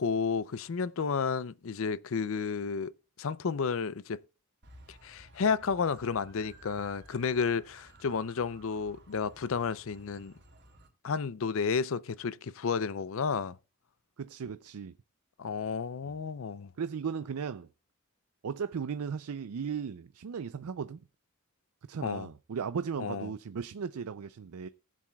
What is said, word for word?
오 그 십 년 동안 이제 그 상품을 이제 해약하거나 그러면 안 되니까 금액을 좀 어느 정도 내가 부담할 수 있는 한도 내에서 계속 이렇게 부과되는 거구나. 그치, 그치. 어, 그래서 이거는 그냥 어차피 우리는 사실 일 십 년 이상 하거든? 어, 그렇잖아. 우리 아버지만 봐도 어, 지금 몇십 년째 일하고 계신데